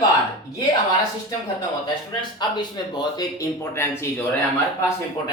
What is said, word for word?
Card, ये हमारा system खत्म होता है स्टूडेंट्स। अब इसमें बहुत एक इंपॉर्टेंट चीज हो रहा है हमारे पास, इंपॉर्टेंट